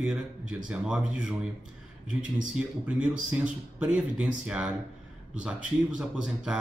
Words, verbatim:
Feira, dia dezenove de junho, a gente inicia o primeiro censo previdenciário dos ativos aposentados